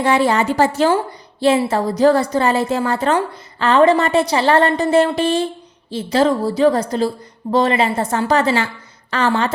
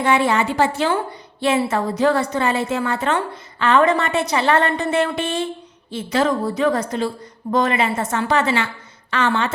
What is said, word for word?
గారి ఆధిపత్యం, ఎంత ఉద్యోగస్తురాలైతే మాత్రం ఆవిడ మాటే చల్లాలంటుందేమిటి? ఇద్దరు ఉద్యోగస్తులు, బోలెడంత సంపాదన, ఆ మాత్రం